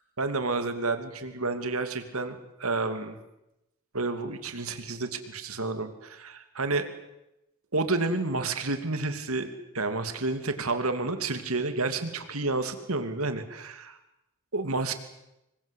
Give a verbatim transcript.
Ben de Mazen derdim çünkü bence gerçekten em, böyle bu iki bin sekizde çıkmıştı sanırım. Hani o dönemin maskülenitesi yani maskülenite kavramını Türkiye'de gerçekten çok iyi yansıtmıyor muydu? Hani o mask